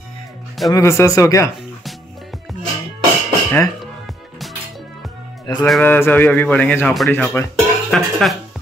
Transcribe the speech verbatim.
अम्मी गुस्से से हो क्या? हैं? ऐसा लग रहा है जैसे अभी अभी पढ़ेंगे झापड़ी झापड़।